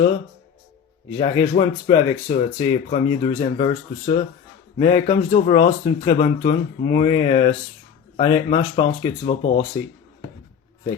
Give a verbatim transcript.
ça, j'aurais joué un petit peu avec ça, tu sais, premier, deuxième verse, tout ça. Mais comme je dis, overall, c'est une très bonne tune. Moi, euh, honnêtement, je pense que tu vas passer. Fait